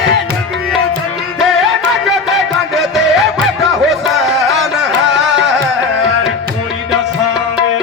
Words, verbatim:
(no speech)